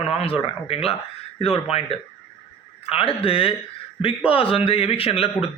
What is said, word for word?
பண்ணுவாங்கன்னு சொல்கிறேன். ஓகேங்களா, இது ஒரு பாயிண்ட்டு. அடுத்து பிக் பாஸ் வந்து எவிக்ஷனில் கொடுத்து